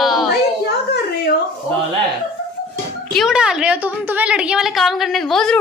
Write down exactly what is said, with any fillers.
क्या कर रहे हो? क्यों डाल रहे हो तुम? तुम्हें लड़कियों वाले काम करने बहुत जरूरी